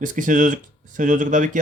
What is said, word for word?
इसकी संयोजक संयोजकता भी क्या